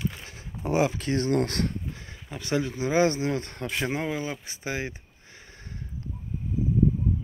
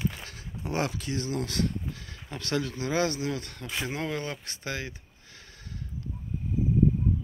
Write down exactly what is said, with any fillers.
Лапки износ абсолютно разные. Вот вообще новая лапка стоит.